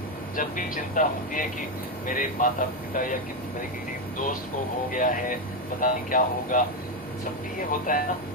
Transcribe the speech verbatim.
जब भी चिंता होती है कि मेरे माता पिता या कि मेरे किसी दोस्त को हो गया है, पता नहीं क्या होगा, सब भी ये होता है ना।